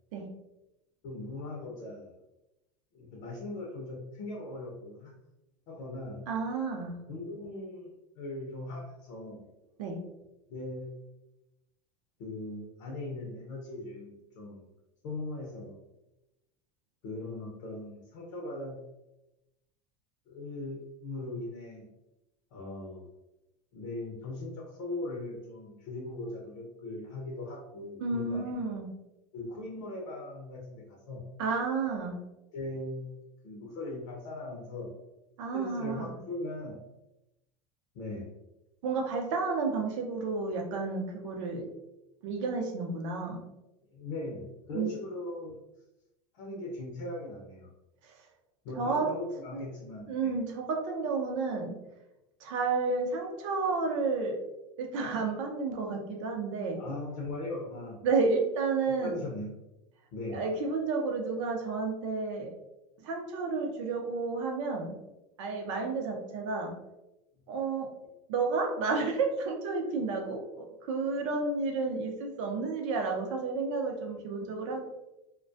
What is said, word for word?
네. 좀 무화과자, 이렇게 맛있는 걸 좀 챙겨 먹으려고 하, 하거나, 아, 운동을 좀 하면서 네. 내 그 안에 있는 에너지를 좀 소모해서 그런 어떤 상처받음으로 인해 어, 내 정신적 소모를 좀 줄이고자 노력을 하기도 하고 그런 거 아니면 음, 그 코인 노래방 같은 데 가서 아, 제 그 목소리를 발산하면서 아, 스트레스를 아. 확 풀면 네, 뭔가 발산하는 방식으로 약간 그거를 좀 이겨내시는구나. 네 그런 음, 식으로 하는 게 지금 생각이 나네요. 뭐 다른 저 방법도 같은, 많겠지만 음, 네, 저 같은 경우는 잘 상처를 일단 안 받는 것 같기도 한데, 아 정말요? 아 네, 못 일단은 받으셨네요. 네, 아, 기본적으로 누가 저한테 상처를 주려고 하면 아예 마인드 자체가 어 "너가 나를 상처 입힌다고? 어 그런 일은 있을 수 없는 일이야."라고 사실 생각을 좀 기본적으로